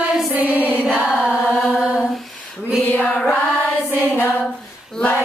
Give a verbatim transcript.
rising up. We are rising up like